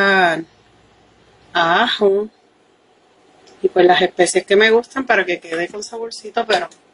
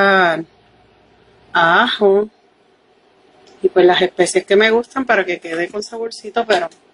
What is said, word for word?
ajo y pues las especies que me gustan para que quede con saborcito, pero